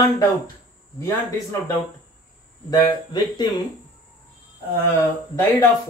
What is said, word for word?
Beyond doubt, beyond reason of doubt, the victim uh, died of